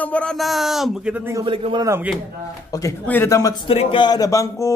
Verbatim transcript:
Nomor enam. Kita tinggal balik nomor enam, geng. Oke, wih ada tamat setrika, ada bangku.